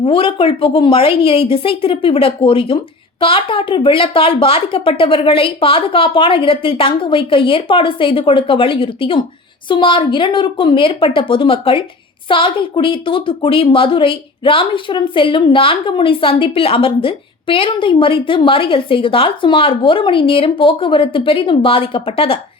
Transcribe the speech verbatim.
ஊருக்குள் புகும் மழை நீரை திசை திருப்பிவிடக் கோரியும் காட்டாற்று வெள்ளத்தால் பாதிக்கப்பட்டவர்களை பாதுகாப்பான இடத்தில் தங்க வைக்க ஏற்பாடு செய்து கொடுக்க வலியுறுத்தியும் சுமார் இருநூறுக்கும் மேற்பட்ட பொதுமக்கள் சாயல்குடி, தூத்துக்குடி, மதுரை, ராமேஸ்வரம் செல்லும் நான்கு முனை சந்திப்பில் அமர்ந்து பேருந்தை மறித்து மறியல் செய்ததால் சுமார் ஒரு மணி நேரம் போக்குவரத்து பெரிதும் பாதிக்கப்பட்டது.